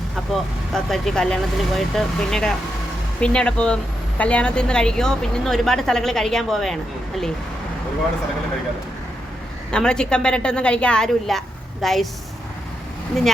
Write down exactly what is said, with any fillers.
അപ്പോൾ കാക്കാച്ചി കല്യാണത്തിന് പോയിട്ട് പിന്നെ പിന്നെ അവിടെ പോകും. കല്യാണത്തിൽ നിന്ന് കഴിക്കുമോ? പിന്നെ ഇന്ന് ഒരുപാട് സ്ഥലങ്ങളിൽ കഴിക്കാൻ പോവുകയാണ് അല്ലേ? ഒരുപാട് സ്ഥലങ്ങളിൽ കഴിക്കാൻ. നമ്മളെ ചിക്കൻ പെരട്ടൊന്നും കഴിക്കാൻ ആരുമില്ല ഗൈസ്. ഇന്ന്